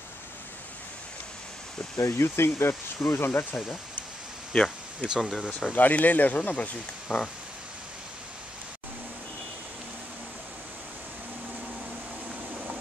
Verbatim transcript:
But uh, you think that screw is on that side, huh? Yeah, it's on the other side. गाड़ी ले ले सो ना बसी. हाँ.